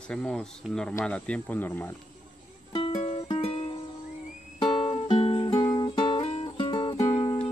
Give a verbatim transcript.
Hacemos normal, a tiempo normal.